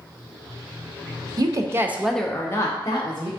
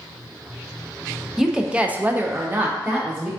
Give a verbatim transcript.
You can guess whether or not that was me.